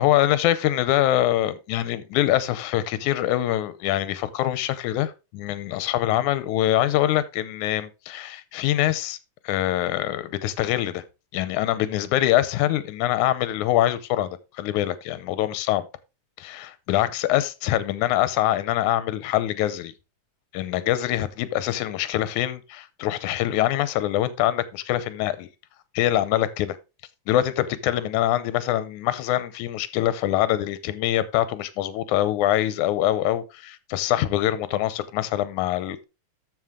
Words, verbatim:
هو انا شايف ان ده يعني للاسف كتير قوي يعني بيفكروا بالشكل ده من اصحاب العمل، وعايز اقول لك ان في ناس آه، بتستغل ده. يعني انا بالنسبه لي اسهل ان انا اعمل اللي هو عايزه بسرعه، ده خلي بالك يعني الموضوع مش صعب. بالعكس اسهل من ان انا اسعى ان انا اعمل حل جذري. ان جذري هتجيب اساس المشكله فين، تروح تحل. يعني مثلا لو انت عندك مشكله في النقل هي اللي عامله لك كده. دلوقتي انت بتتكلم ان انا عندي مثلا مخزن فيه مشكله في العدد، الكميه بتاعته مش مظبوطه، او عايز او او او فالسحب غير متناسق مثلا مع